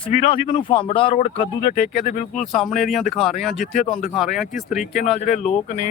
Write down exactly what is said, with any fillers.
ਤਸਵੀਰਾਂ ਅਸੀਂ ਤੁਹਾਨੂੰ ਫਾਂਬੜਾ ਰੋਡ ਕੱਦੂ ਦੇ ਠੇਕੇ ਦੇ ਬਿਲਕੁਲ ਸਾਹਮਣੇ ਦੀਆਂ ਦਿਖਾ ਰਹੇ ਹਾਂ, ਜਿੱਥੇ ਤੁਹਾਨੂੰ ਦਿਖਾ ਰਹੇ ਹਾਂ ਕਿਸ ਤਰੀਕੇ ਨਾਲ ਜਿਹੜੇ ਲੋਕ ਨੇ